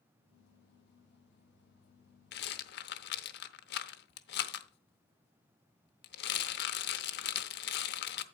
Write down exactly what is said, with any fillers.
(no speech)